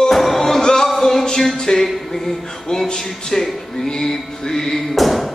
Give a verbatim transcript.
Oh, love, won't you take me, won't you take me, please?